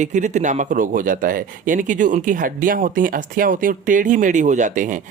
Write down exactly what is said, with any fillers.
यकृत नामक रोग हो जाता है, यानी कि जो उनकी हड्डियां होती हैं, अस्थियां होती हैं, टेढ़ी मेढ़ी हो जाते हैं।